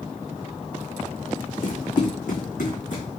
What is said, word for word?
(no speech)